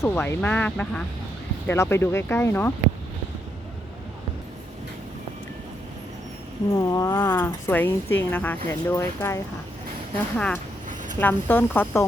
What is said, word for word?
สวยมากนะคะเดี๋ยวเราไปดูใกล้ๆเนาะว้าสวยจริงๆนะคะเดี๋ยวดูใกล้ๆค่ะแล้วค่ะลำต้นเขาตรง